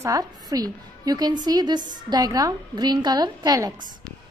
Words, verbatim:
are free. You can see this diagram, green color calyx.